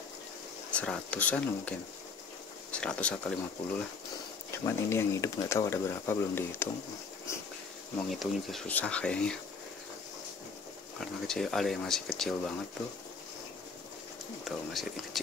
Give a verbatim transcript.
seratusan mungkin, seratus atau lima puluh lah. Cuman ini yang hidup nggak tahu ada berapa, belum dihitung. Mau ngitung juga susah kayaknya, karena kecil, ada yang masih kecil banget tuh, tuh masih kecil.